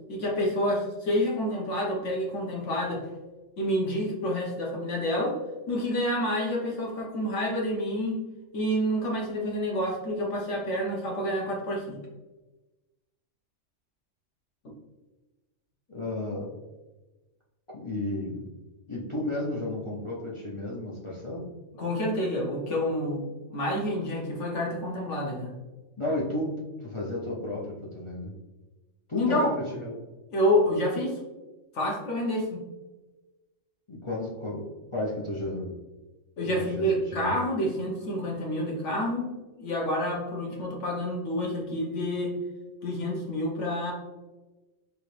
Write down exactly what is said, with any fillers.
e que a pessoa seja contemplada ou pegue contemplada e me indique para o resto da família dela, do que ganhar mais e a pessoa ficar com raiva de mim e nunca mais querer fazer negócio porque eu passei a perna só para ganhar quatro por cento. Uh, e, e tu mesmo já não comprou para ti mesmo as parcelas? Com certeza, o que eu mais vendi aqui foi carta contemplada, cara. Não, e tu, tu fazia a tua própria para tu vender? Tu pagar Então, para ti mesmo? eu, eu já fiz. Faço para vender, sim. E quais, quais que tu já, Eu já já fiz fez de pra ti vender? carro, de cento e cinquenta mil de carro, e agora, por último, eu tô pagando duas aqui de duzentos mil para